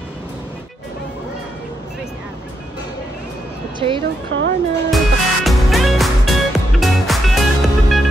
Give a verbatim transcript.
Potato corner.